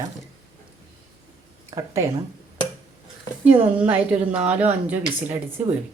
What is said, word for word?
കട്ടയാണ്. ഇനി നന്നായിട്ടൊരു നാലോ അഞ്ചോ വിസിലടിച്ച് വേവിക്കും.